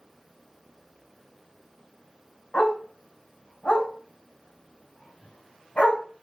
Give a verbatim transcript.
(no speech)